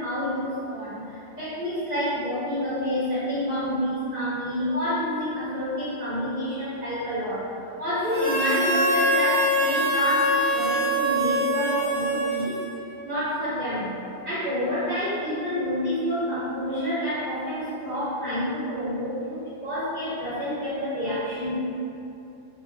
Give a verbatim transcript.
how you respond. Techniques like walking away, setting boundaries calmly, or using assertive communication help a lot. Also, remind yourself that staying calm is going to make for your own peace, not for them. And over time, people notice your composure and often stop trying to provoke you because it doesn't get the reaction you want.